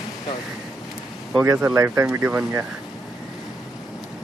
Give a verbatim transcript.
हो गया sir, life time video बन गया।